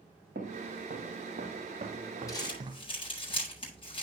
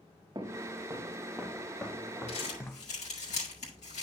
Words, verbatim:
(no speech)